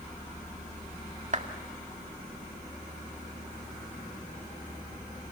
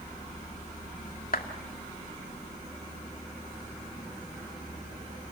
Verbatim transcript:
(no speech)